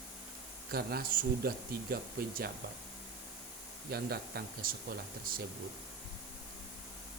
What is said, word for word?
karena sudah tiga pejabat yang datang ke sekolah tersebut.